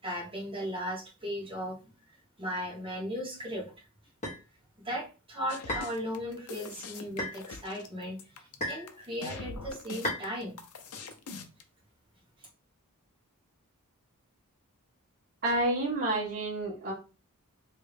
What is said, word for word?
typing the last page of my manuscript. That thought alone fills me with excitement and fear at the same time. I imagine uh,